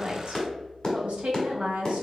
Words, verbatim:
Right. What was taken at last